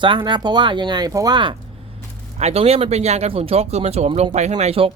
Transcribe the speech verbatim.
ซะนะเพราะว่ายังไงเพราะว่าไอ้ตรงนี้มันเป็นยางกันฝุ่นโชคคือมันสวมลงไปข้างในโชค